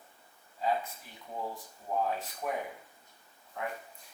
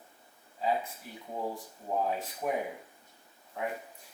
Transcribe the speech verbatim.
x equals y squared, right?